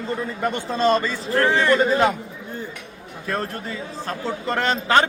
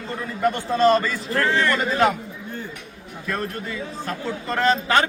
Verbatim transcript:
সাংগঠনিক ব্যবস্থা নেওয়া হবে, স্ট্রিক্টলি বলে দিলাম। কেউ যদি সাপোর্ট করেন তার